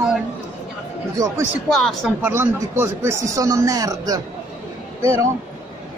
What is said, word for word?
Questi qua stanno parlando di cose, questi sono nerd, vero?